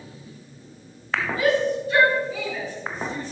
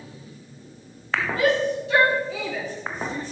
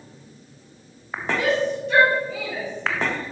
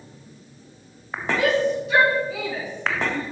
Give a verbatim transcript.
Mister Penis.